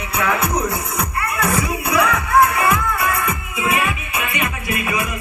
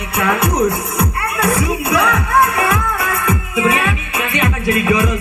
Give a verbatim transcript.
Bagus. Zumba. Sebenarnya ini nanti akan jadi dorong.